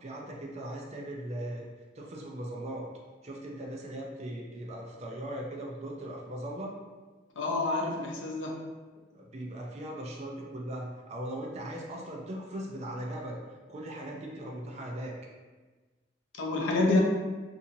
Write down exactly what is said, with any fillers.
في عندك انت عايز تعمل آه، تقفز من المظلات. شفت انت الناس اللي هي بت- بتبقى في طيارة كده وبتنط تبقى في مظلة، اه عارف الاحساس ده. بيبقى فيها النشاطات دي كلها. او لو انت عايز اصلا تقفز من على جبل، كل الحاجات دي بتبقى متاحة هناك. طب والحاجات دي